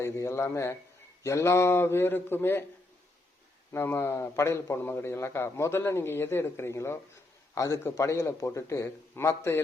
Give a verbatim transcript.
இது எல்லாமே எல்லா பேருக்குமே நம்ம படையல் போடணுமா கிடையாதுனாக்கா, முதல்ல நீங்கள் எது எடுக்கிறீங்களோ அதுக்கு படையலை போட்டுட்டு மற்ற